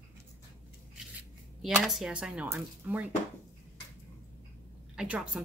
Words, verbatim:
Yes, yes, I know. I'm, I'm wearing... I dropped something.